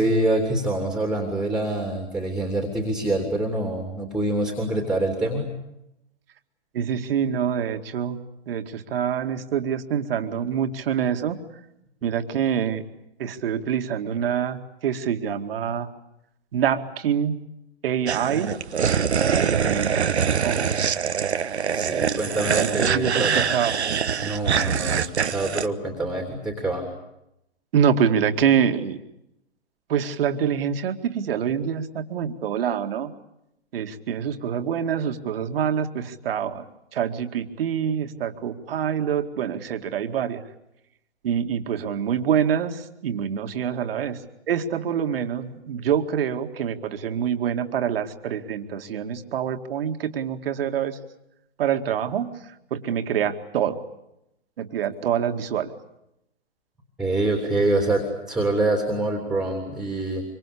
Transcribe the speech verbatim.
día que estábamos hablando de la inteligencia artificial, pero no, no pudimos concretar el tema. Sí, sí, sí, no, de hecho, de hecho estaba en estos días pensando mucho en eso. Mira que estoy utilizando una que se llama Napkin A I. Cuéntame No sé de si qué has trata. escuchado. No, no, no lo he escuchado, pero cuéntame de, de qué va. No, pues mira que, pues la inteligencia artificial hoy en día está como en todo lado, ¿no? Es, tiene sus cosas buenas, sus cosas malas, pues está ChatGPT, está Copilot, bueno, etcétera, hay varias. Y, y pues son muy buenas y muy nocivas a la vez. Esta por lo menos yo creo que me parece muy buena para las presentaciones PowerPoint que tengo que hacer a veces para el trabajo, porque me crea todo, me crea todas las visuales. Ok, ok, o sea, solo le das como el prompt y